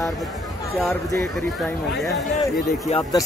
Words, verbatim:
चार बजे के करीब टाइम हो गया। ये देखिए आप दर्शन